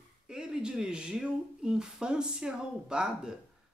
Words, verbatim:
Ele dirigiu Infância Roubada,